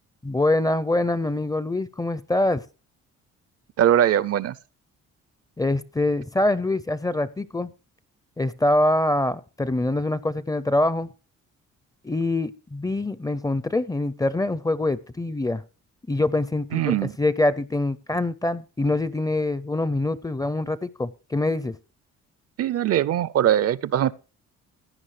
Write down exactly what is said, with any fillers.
Buenas, buenas, mi amigo Luis, ¿cómo estás? Tal Brian, buenas. Este, sabes, Luis, hace ratico estaba terminando de hacer unas cosas aquí en el trabajo y vi, me encontré en internet un juego de trivia y yo pensé en ti porque así sé que a ti te encantan y no sé si tienes unos minutos y jugamos un ratico. ¿Qué me dices? Sí, dale, vamos por ahí, hay que pasar.